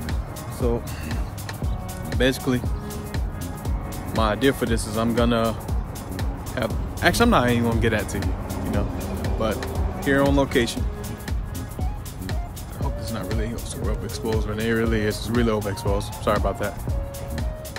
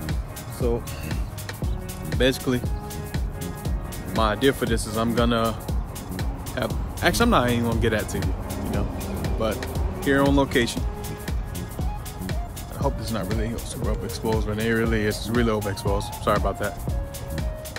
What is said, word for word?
So basically my idea for this is I'm gonna have, actually I'm not even gonna get that to you, you know, but here on location. I hope it's not really super overexposed, but it really is. It's really overexposed. Sorry about that.